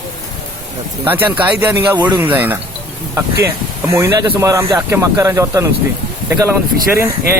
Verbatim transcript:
तांच्यान कांय दिसान हिंगा ओडूंक जायना. आख्खें म्हयन्याच्या सुमार आमच्या आख्ख्या मक्कारांचें वता नुस्तें. ताका लागून फिशरीन हें